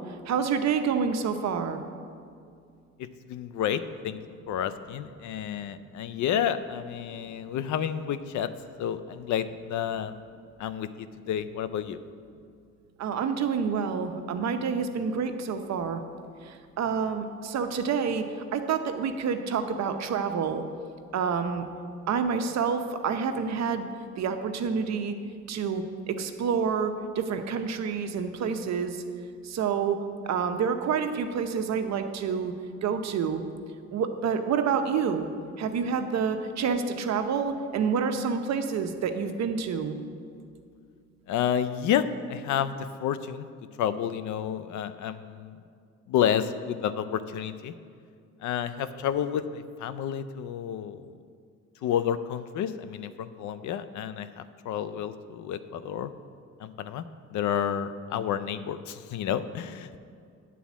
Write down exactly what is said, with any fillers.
How's your day going so far? It's been great. Thank you for asking. And, and yeah, I mean, we're having quick chats, so I'm glad that I'm with you today. What about you? Oh, I'm doing well. Uh, my day has been great so far. Um, so today, I thought that we could talk about travel. Um, I myself, I haven't had the opportunity to explore different countries and places, so um, there are quite a few places I'd like to go to. Wh- but what about you? Have you had the chance to travel, and what are some places that you've been to? Uh, yeah, I have the fortune to travel. You know, uh, I'm blessed with that opportunity. I have traveled with my family to to other countries. I mean, I'm from Colombia, and I have traveled to Ecuador and Panama. There are our neighbors, you know.